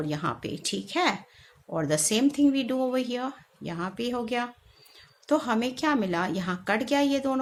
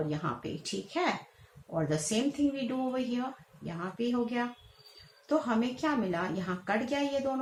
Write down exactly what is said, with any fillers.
यहाँ पे, ठीक है। और the same thing we do over here, यहाँ पे हो गया। तो हमें क्या मिला, यहाँ कट गया ये दोनों